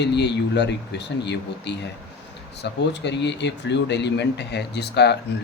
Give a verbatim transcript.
के लिए Euler equation ये होती है। सपोज करिए एक फ्लूइड एलिमेंट है जिसका